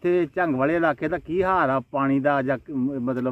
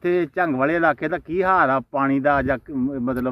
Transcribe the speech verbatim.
ਇੱਥੇ ਝੰਗ ਵਾਲੇ ਇਲਾਕੇ ਦਾ ਕੀ ਹਾਲ ਆ ਪਾਣੀ ਦਾ ਜਾਂ ਮਤਲਬ